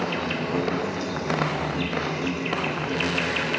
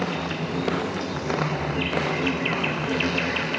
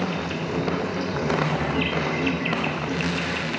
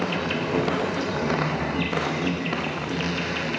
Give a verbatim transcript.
(no speech)